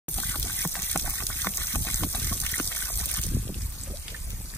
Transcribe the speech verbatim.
(no speech)